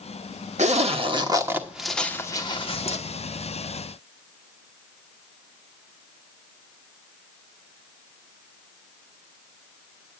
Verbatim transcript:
(no speech)